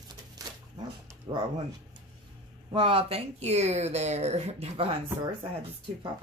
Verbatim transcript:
Oh, well, one. Well, thank you there, Divine Source. I had just two pop